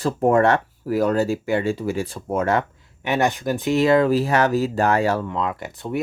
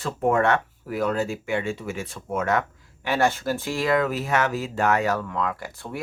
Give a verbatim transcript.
support up. We already paired it with its support up. And as you can see here, we have a dial market. So we